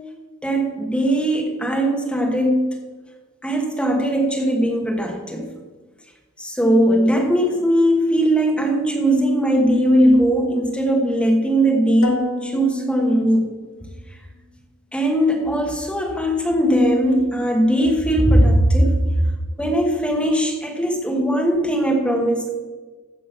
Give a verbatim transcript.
That day I started I have started actually being productive. So that makes me feel like I'm choosing my day will go instead of letting the day choose for me. And also, apart from them, uh, they feel productive when I finish at least one thing I promised